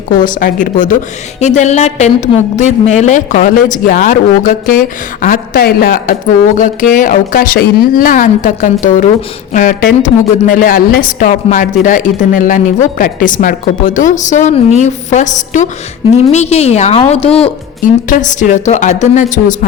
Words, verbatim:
Course ಆಗಿರ್ಬೋದು, ಇದೆಲ್ಲ tenth ಮುಗ್ದಿದ ಮೇಲೆ ಕಾಲೇಜ್ಗೆ ಯಾರು ಹೋಗೋಕ್ಕೆ ಆಗ್ತಾ ಇಲ್ಲ ಅಥವಾ ಹೋಗೋಕ್ಕೆ ಅವಕಾಶ ಇಲ್ಲ ಅಂತಕ್ಕಂಥವ್ರು ಟೆಂತ್ ಮುಗಿದ್ಮೇಲೆ ಅಲ್ಲೇ ಸ್ಟಾಪ್ ಮಾಡ್ದಿರ ಇದನ್ನೆಲ್ಲ ನೀವು ಪ್ರಾಕ್ಟೀಸ್ ಮಾಡ್ಕೋಬೋದು. ಸೊ ನೀವು ಫಸ್ಟು ನಿಮಗೆ ಯಾವುದು ಇಂಟ್ರೆಸ್ಟ್ ಇರುತ್ತೋ ಅದನ್ನು ಚೂಸ್